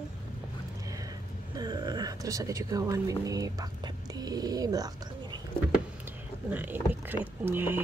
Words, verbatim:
Nah, terus ada juga one mini paket di belakang ini. Nah, ini crate-nya